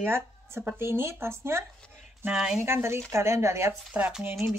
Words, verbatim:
Lihat seperti ini tasnya. Nah, ini kan tadi kalian udah lihat strapnya ini